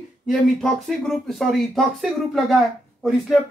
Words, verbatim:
ये methoxy group sorry ethoxy group लगा है और इसलिए